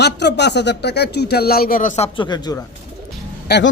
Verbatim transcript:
মাত্র পাঁচ হাজার টাকায় চুইঠাল লাল গড়া সাপ চোখের জোড়া। এখন